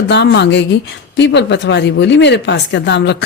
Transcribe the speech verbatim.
दाम मांगेगी। पीपल पथवारी बोली मेरे पास क्या दाम रखा